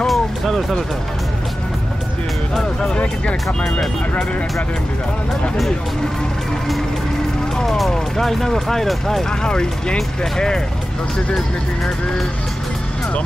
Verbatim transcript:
Home. Settle, settle, settle. Dude, settle, settle. I think he's gonna cut my lip. I'd rather, I'd rather him do that. Oh, guys never fight us, fight. Ow, he yanked the hair. Those scissors make me nervous.